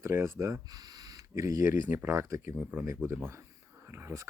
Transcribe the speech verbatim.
стрес, да? І є різні практики, ми про них будемо розказувати.